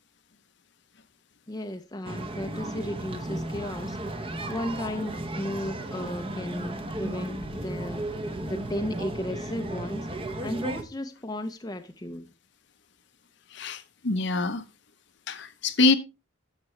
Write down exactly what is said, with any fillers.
Yes, and courtesy reduces chaos. One kind move uh, can prevent the the ten aggressive ones, and Rose responds to attitude. Yeah. Speed